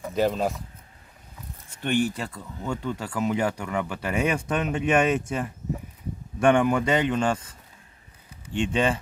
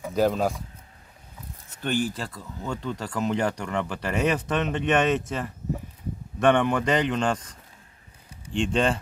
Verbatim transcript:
де в нас стоїть, отут акумуляторна батарея вставляється. Дана модель у нас йде